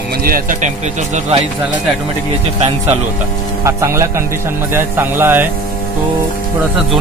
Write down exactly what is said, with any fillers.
म्हणजे याचा टेम्परेचर जर राईज झाला तर ऑटोमॅटिकली याचे फॅन चालू होतात. हा चांगल्या कंडिशन मध्ये आहे, चांगला आहे. तो थोडासा